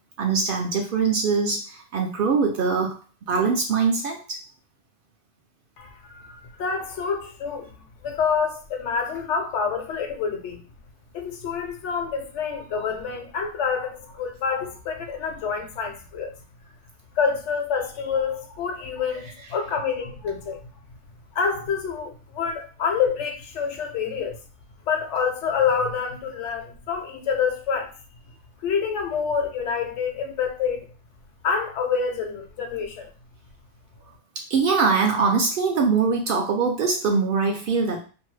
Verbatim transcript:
understand differences, and grow with a balanced mindset? That's so true. Because imagine how powerful it would be if students from different government and private schools participated in a joint science fairs, cultural festivals, sport events, or community projects. As this w- would only break social barriers, but also allow them to learn from each other's strengths, creating a more united, empathetic, and aware gen- generation. Yeah, and honestly, the more we talk about this, the more I feel that